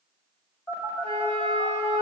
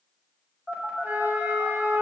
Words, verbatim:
(no speech)